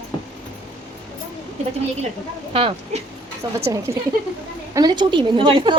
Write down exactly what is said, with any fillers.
ती बच्चे भैया की लड़की हाँ सब बच्चे हैं और मैंने छोटी है